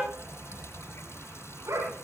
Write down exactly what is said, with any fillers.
(no speech)